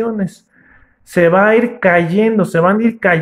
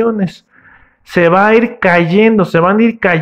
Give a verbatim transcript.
se va a ir cayendo, se van a ir cayendo.